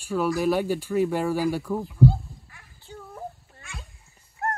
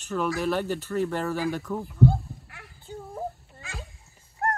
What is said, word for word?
Well, they like the tree better than the coop.